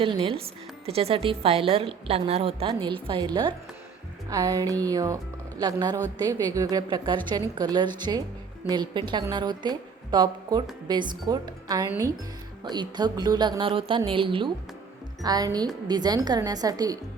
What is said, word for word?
nails, त्याच्यासाठी फायलर लागणार होता, नेल फायलर, आणि लागणार होते वेगवेगळ्या प्रकारचे आणि कलरचे नेल पेंट लागणार होते, टॉप कोट, बेस कोट, आणि इथं ग्लू लागणार होता, नेल ग्लू, आणि डिझाईन करण्यासाठी